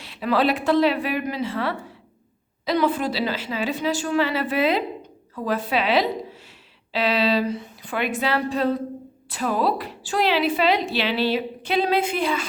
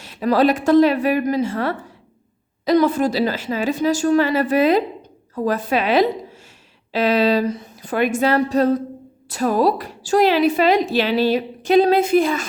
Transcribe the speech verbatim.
لما أقول لك طلع verb منها، المفروض إنه إحنا عرفنا شو معنى verb، هو فعل. uh, for example talk، شو يعني فعل؟ يعني كلمة فيها